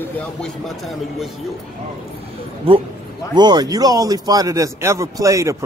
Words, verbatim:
I'm wasting my time and you wasting yours. Roy, you're the only fighter that's ever played a